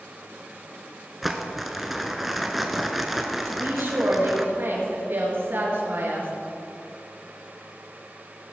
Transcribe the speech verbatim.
Be sure they will things that will satisfy us.